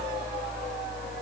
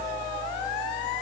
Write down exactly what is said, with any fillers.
(no speech)